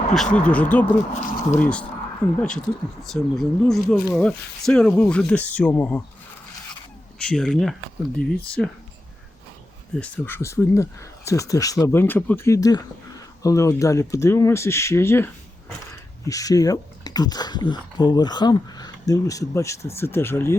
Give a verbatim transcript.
пішли дуже добре в ріст. Бачите, це може дуже добре, але це я робив вже десь сьомого червня. От дивіться, десь там щось видно. Це теж слабенько поки йде, але от далі подивимося, ще є. І ще я тут по верхам дивлюся, бачите, це теж аліна.